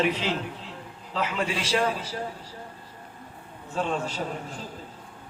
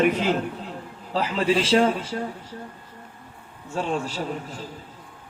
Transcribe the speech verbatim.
عارفين أحمد رشا زرز شغل